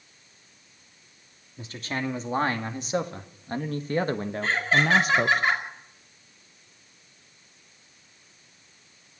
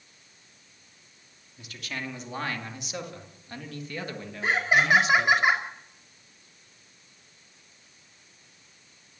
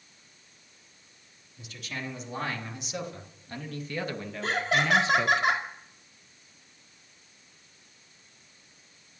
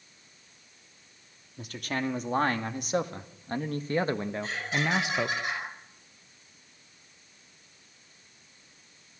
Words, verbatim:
Mister Channing was lying on his sofa, underneath the other window, and now spoke.